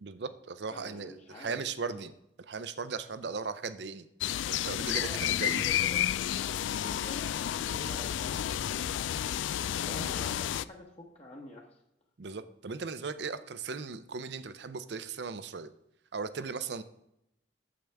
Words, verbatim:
بالظبط، بصراحه ان يعني مش الحياه عارف. مش وردي، الحياه مش وردي عشان ابدا ادور على حاجه تضايقني. لو لقيت قدامي حاجه بتضايقني خلاص. لا، اجيب حاجه تفك عني احسن. بالظبط. طب انت بالنسبه لك ايه اكتر فيلم كوميدي انت بتحبه في تاريخ السينما المصريه؟ او رتب لي مثلا